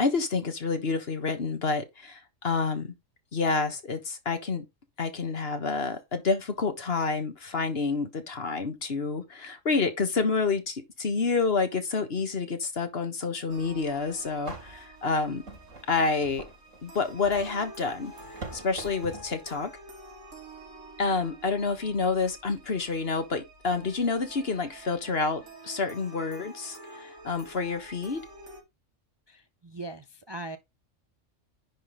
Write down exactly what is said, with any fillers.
I just think it's really beautifully written, but, um, yes, it's I can I can have a a difficult time finding the time to read it. Because similarly to to you, like, it's so easy to get stuck on social media, so, um, I but what I have done, especially with TikTok, um, I don't know if you know this, I'm pretty sure you know, but, um, did you know that you can, like, filter out certain words, um, for your feed? Yes, I